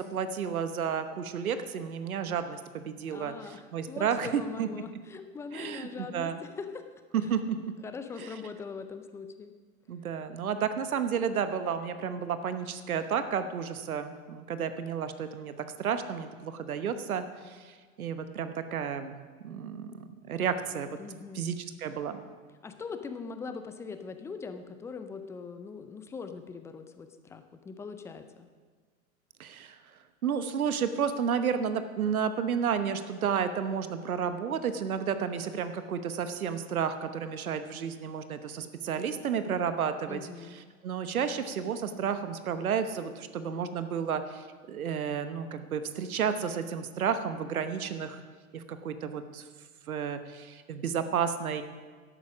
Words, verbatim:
заплатила за кучу лекций, мне меня жадность победила, А, мой вот страх. что помогло. Банальная жадность. Да. Хорошо сработало в этом случае. Да, ну а так на самом деле, да, была. У меня прям была паническая атака от ужаса, м, когда я поняла, что это мне так страшно, мне это плохо дается. И вот прям такая м, реакция вот Мгм. физическая была. А что вот ты м- могла бы посоветовать людям, которым вот, э, ну, ну сложно перебороть свой страх, вот не получается? Ну, слушай, просто, наверное, напоминание, что да, это можно проработать. Иногда там, если прям какой-то совсем страх, который мешает в жизни, можно это со специалистами прорабатывать. Мгм. Но чаще всего со страхом справляются, вот, чтобы можно было э, ну, как бы встречаться с этим страхом в ограниченных и в какой-то вот в, э, в безопасной